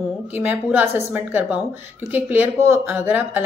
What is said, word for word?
कि मैं पूरा असेसमेंट कर पाऊँ, क्योंकि एक प्लेयर को अगर आप